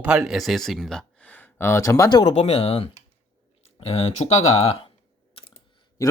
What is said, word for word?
팔 에스에스입니다. 어, 전반적으로 보면 어, 주가가